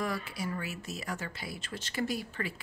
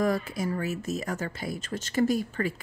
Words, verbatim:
Look and read the other page, which can be pretty